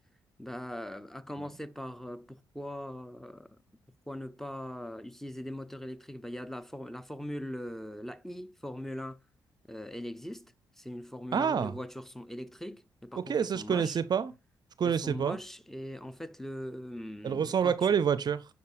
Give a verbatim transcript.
Bah, à commencer par euh, pourquoi, euh, pourquoi ne pas utiliser des moteurs électriques? Bah, il y a de la, for- la formule, euh, la I, Formule un, euh, elle existe. C'est une Formule un où les Ah, voitures sont électriques, mais par ok, contre elles ça sont je connaissais moches. pas. Je Elles sont connaissais pas. moches et en fait, le, Elle hum, ressemble à quand quoi les tu, voitures?